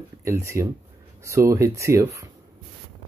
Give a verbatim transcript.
L C M. So H C F